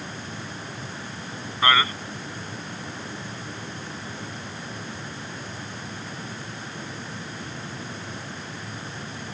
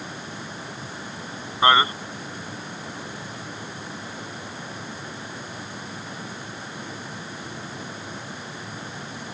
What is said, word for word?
Roger.